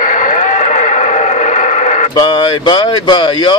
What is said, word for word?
Bye, bye, bye, y'all.